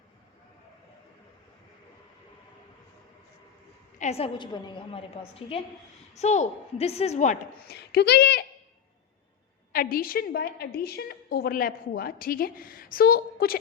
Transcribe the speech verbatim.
ऐसा कुछ बनेगा हमारे पास, ठीक है। सो दिस इज व्हाट, क्योंकि ये एडिशन बाय एडिशन ओवरलैप हुआ, ठीक है। सो so, कुछ